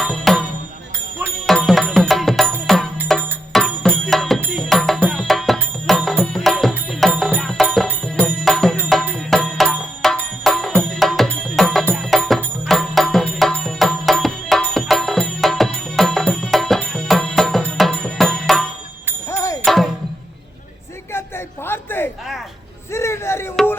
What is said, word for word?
பார்த்து சிறுநறி மூல